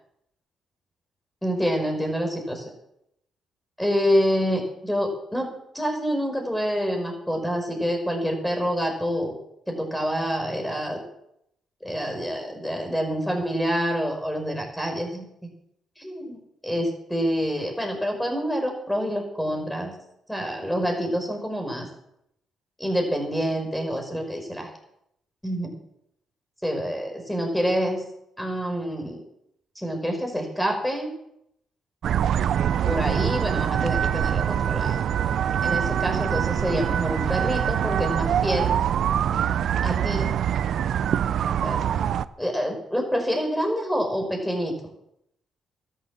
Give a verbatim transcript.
Entiendo, entiendo la situación. Eh, yo, no, sabes, yo nunca tuve mascotas, así que cualquier perro o gato que tocaba era, era de, de- de algún familiar o, o los de la calle. Este, bueno, pero podemos ver los pros y los contras. O sea, los gatitos son como más independientes, o eso es lo que dice la gente. Si, eh, si no quieres, am, si no quieres que se escapen por ahí, bueno, vas a tener que tenerlo controlado. En ese caso, entonces sería mejor un perrito porque es más fiel a ti. Eh, eh, ¿Los prefieres grandes o, o pequeñitos?